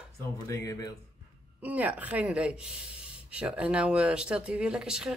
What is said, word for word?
Staan voor dingen in beeld? Ja, geen idee. Zo, en nou uh, stelt hij weer lekker scherp.